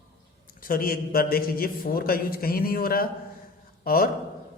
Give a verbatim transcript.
sorry एक बार देख लीजिए, फोर का यूज कहीं नहीं हो रहा और